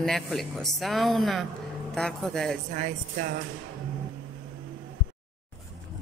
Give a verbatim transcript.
nekoliko sauna, tako da je zaista